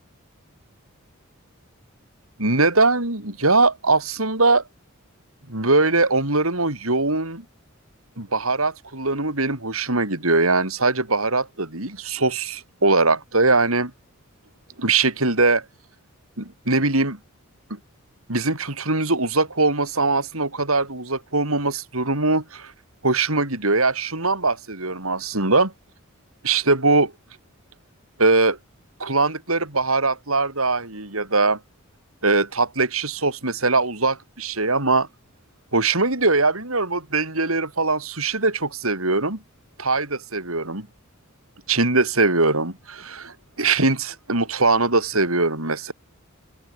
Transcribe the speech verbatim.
Neden? Ya, aslında, böyle, onların o yoğun baharat kullanımı benim hoşuma gidiyor. Yani sadece baharat da değil, sos olarak da yani bir şekilde ne bileyim bizim kültürümüze uzak olması ama aslında o kadar da uzak olmaması durumu hoşuma gidiyor. Ya şundan bahsediyorum aslında. İşte bu e, kullandıkları baharatlar dahi ya da e, tatlı ekşi sos mesela uzak bir şey ama hoşuma gidiyor ya bilmiyorum o dengeleri falan. Sushi de çok seviyorum. Tay da seviyorum. Çin de seviyorum. Hint mutfağını da seviyorum mesela.